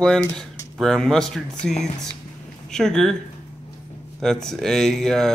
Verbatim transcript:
blend, brown mustard seeds, sugar. That's a uh,